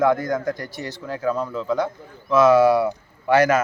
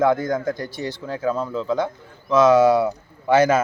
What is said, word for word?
అది ఇదంతా తెచ్చి వేసుకునే క్రమం లోపల ఆయన